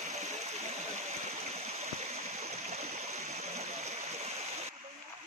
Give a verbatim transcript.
(no speech)